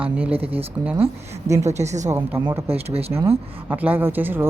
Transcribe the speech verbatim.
నీళ్ళు అయితే తీసుకున్నాను. దీంట్లో వచ్చేసి సగం టమాటో పేస్ట్ వేసినాను. అట్లాగే వచ్చేసి